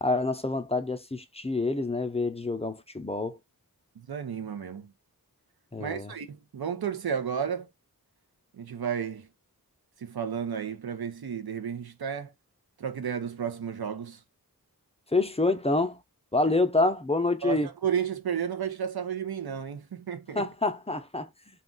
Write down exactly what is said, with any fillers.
a nossa vontade de assistir eles, né? Ver eles jogar o futebol. Desanima mesmo. Mas é isso É, aí. Vamos torcer agora. A gente vai se falando aí para ver se de repente a gente tá, troca ideia dos próximos jogos. fechou, então. Valeu, tá? Boa noite Ó, se o aí. Corinthians perder, não vai tirar sarro de mim, não, hein?